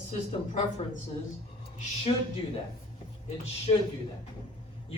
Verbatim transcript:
System preferences should do that. It should do that.